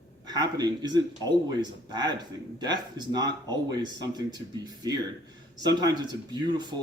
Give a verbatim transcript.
happening isn't always a bad thing. Death is not always something to be feared. Sometimes it's a beautiful